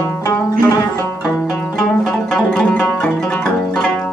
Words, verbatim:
(no speech)